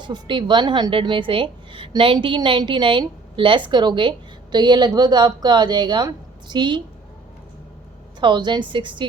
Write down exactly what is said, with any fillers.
fifty one hundred में से nineteen ninety nine less करोगे तो ये लगभग आपका आ जाएगा थ्री थाउजेंड सिक्सटी